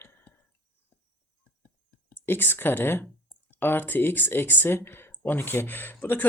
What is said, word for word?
X kare artı x eksi on iki. Burada